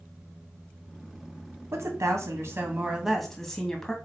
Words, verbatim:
What's a thousand or so more or less to the senior